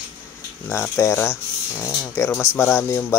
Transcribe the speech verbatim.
na pera. Ayan, pero mas marami yung